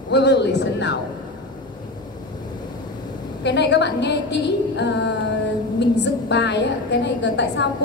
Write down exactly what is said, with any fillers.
We will listen now. Cái này các bạn nghe kỹ, uh, mình dựng bài á, cái này tại sao